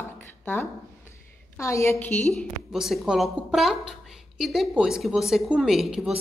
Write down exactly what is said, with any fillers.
faca, tá? Aí aqui você coloca o prato e depois que você comer, que você